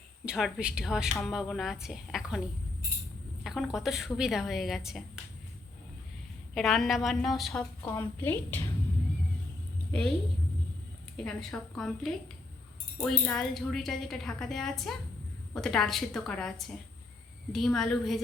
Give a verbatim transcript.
ঝড় বৃষ্টি হওয়ার সম্ভাবনা আছে এখনই। এখন কত সুবিধা হয়ে গেছে, রান্না বান্নাও সব কমপ্লিট। এই এখানে সব কমপ্লিট। ওই লাল ঝুড়িটা যেটা ঢাকা দেওয়া আছে ওতে ডাল সিদ্ধ করা আছে, ডিম আলু ভেজে